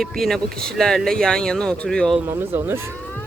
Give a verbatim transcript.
Yine bu kişilerle yan yana oturuyor olmamız Onur.